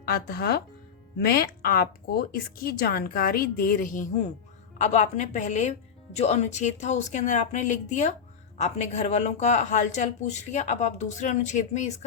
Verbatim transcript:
अतः मैं आपको इसकी जानकारी दे रही हूँ। अब आपने पहले जो अनुच्छेद था उसके अंदर आपने लिख दिया, आपने घर वालों का हालचाल पूछ लिया। अब आप दूसरे अनुच्छेद में इसका